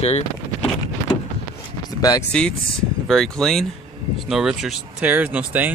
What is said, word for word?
carrier. The back seats, very clean. There's no rips or tears, no stains.